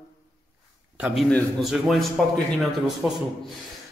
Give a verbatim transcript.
kabiny. Znaczy w moim przypadku, jak nie miałem tego z F O S-u,